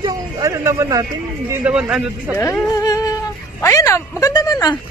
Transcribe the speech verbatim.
Yung ano naman natin, hindi naman ano to sa yeah. Ayun na, maganda na na.